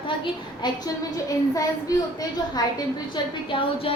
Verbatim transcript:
था कि एक्चुअल में जो एंजाइम्स भी होते हैं जो हाई टेम्परेचर पे क्या हो जाए